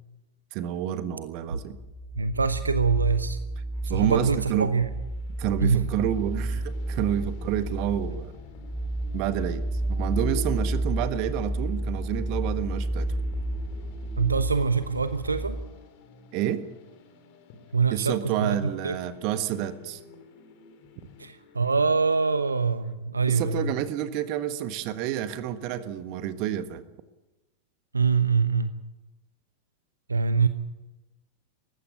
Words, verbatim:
تنورنا والله العظيم. ما ينفعش كده والله يا اسطى. فهم صحابك اصلا دول كانوا صحابي يعني. كانوا بيفكروا كانوا بيفكروا يطلعوا بعد العيد. هم عندهم يسطا مناقشتهم بعد العيد على طول، كانوا عاوزين يطلعوا بعد المناقشة بتاعتهم. انت اصلا مناقشتكم في اوقات مختلفه؟ ايه؟ لسه مناقشاتكم في بتوع اوقات ال... مختلفه. بتوع السادات. اه لسه بتوع ايوه. جامعتي دول كده كده لسه مش شرقية، اخرهم طلعت المريطية، فاهم؟ امم يعني